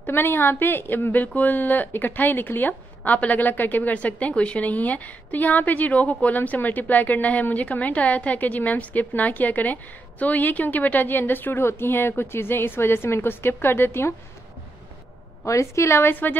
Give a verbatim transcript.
तो मैंने यहाँ पे बिल्कुल इकट्ठा ही लिख लिया, आप अलग अलग करके भी कर सकते हैं, कोई इशू नहीं है। तो यहाँ पे जी रो को कॉलम से मल्टीप्लाई करना है। मुझे कमेंट आया था कि जी मैम स्किप ना किया करें, तो ये क्योंकि बेटा जी अंडरस्टूड होती हैं कुछ चीज़ें, इस वजह से मैं इनको स्किप कर देती हूँ। और इसके अलावा इस वजह